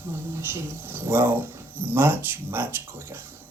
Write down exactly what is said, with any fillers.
on the machine? Well, much, much quicker.